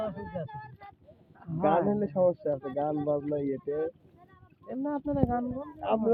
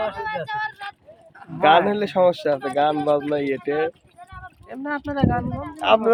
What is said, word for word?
গান হলে সমস্যা আছে, গান বাজনা ইয়েতে এমনি আপনারা গান